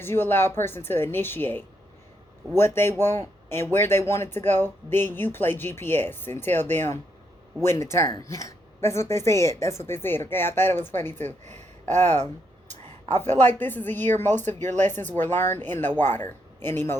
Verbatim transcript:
you allow a person to initiate what they want and where they want it to go, then you play G P S and tell them when to turn. That's what they said. That's what they said. Okay, I thought it was funny too. Um, I feel like this is a year most of your lessons were learned in the water, in emotion.